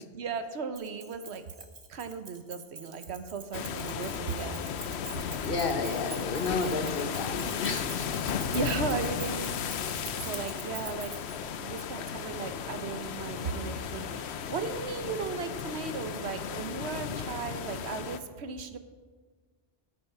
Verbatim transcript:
Yeah, totally. It was like kind of disgusting. Like, I'm so sorry to hear this. Yeah. Yeah, yeah. No, that's so fine. Yeah, I mean, so like, yeah, like this past summer, like I didn't mind tomatoes. What do you mean you don't like tomatoes? Like when you were a child, like I was pretty sure